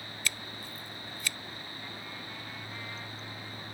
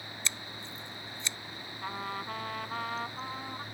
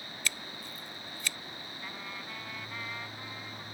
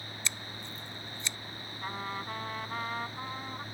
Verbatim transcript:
(no speech)